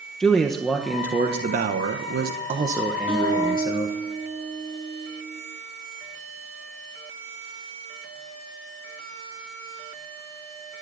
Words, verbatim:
Julius, walking towards the bower, was also angry himself.